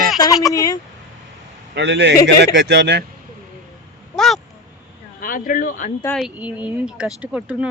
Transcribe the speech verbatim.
ಅದ್ರಲ್ಲೂ ಅಂತ ಹಿಂಗ್ ಕಷ್ಟ ಕೊಟ್ರು